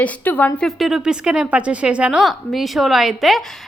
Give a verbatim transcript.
Just one fifty రూపీస్కే నేను purchase చేశాను మీషోలో అయితే.